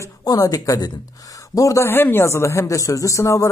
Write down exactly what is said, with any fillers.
Ona dikkat edin. Burada hem yazılı hem de sözlü sınav var